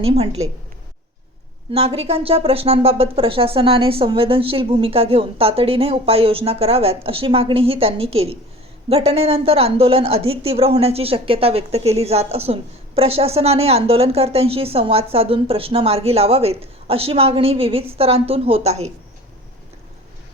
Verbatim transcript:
म्हटले. नागरिकांच्या प्रश्नांबाबत प्रशासनाने संवेदनशील भूमिका घेऊन तातडीने उपाययोजना कराव्यात अशी मागणीही त्यांनी केली. घटनेनंतर आंदोलन अधिक तीव्र होण्याची शक्यता व्यक्त केली जात असून प्रशासनाने आंदोलनकर्त्यांशी संवाद साधून प्रश्न मार्गी लावावेत अशी मागणी विविध स्तरांतून होत आहे.